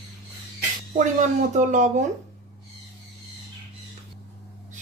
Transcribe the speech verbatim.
পরিমাণ মতো লবণ,